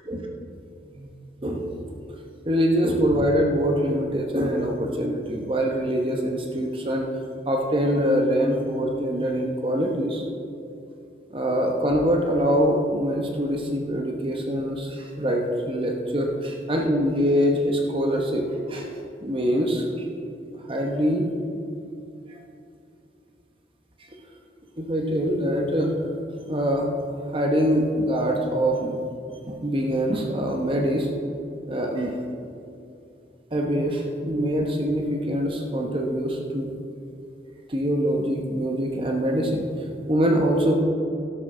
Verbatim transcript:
Religious provided both limitation and opportunity, while religious institutions often uh, reinforce gender inequalities. Uh, convert allow women to receive educations, write, lecture, and engage scholarship means highly. If I tell that uh, uh, hiding guards of begins uh, medis uh, Abbas made significant contributions to theology, music, and medicine. Women also